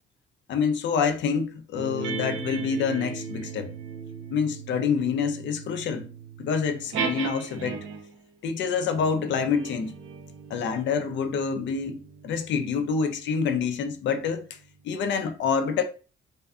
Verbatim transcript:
I mean, so I think uh, that will be the next big step. I mean, studying Venus is crucial because its greenhouse effect teaches us about climate change. A lander would uh, be risky due to extreme conditions, but uh, even an orbiter